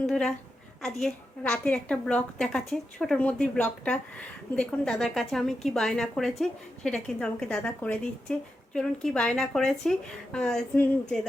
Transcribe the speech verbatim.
বন্ধুরা আজকে রাতের একটা ব্লগ দেখাচ্ছে, ছোটোর মধ্যেই ব্লগটা দেখুন। দাদার কাছে আমি কি বায়না করেছি সেটা কিন্তু আমাকে দাদা করে দিচ্ছে। চলুন কি বায়না করেছি যে